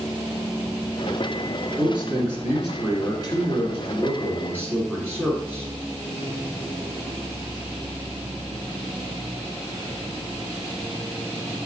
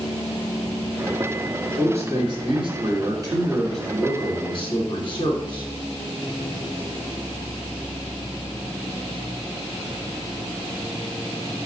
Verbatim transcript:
Twix thinks these three are too nervous to work over a slippery surface.